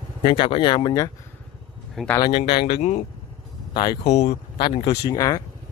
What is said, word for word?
Nhân chào cả nhà mình nhé. Hiện tại là Nhân đang đứng tại khu tái định cư Xuyên Á.